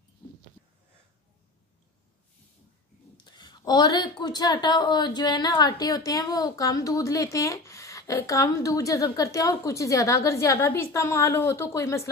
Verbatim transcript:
और कुछ आटा जो है ना आटे होते हैं वो कम दूध लेते हैं, कम दूध जज़ब करते हैं, और कुछ ज्यादा। अगर ज्यादा भी इस्तेमाल हो तो कोई मसला